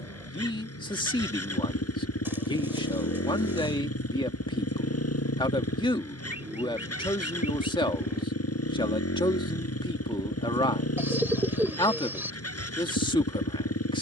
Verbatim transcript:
Ye seceding ones, ye shall one day be a people. Out of you who have chosen yourselves shall a chosen people arise. Out of it, the Superman.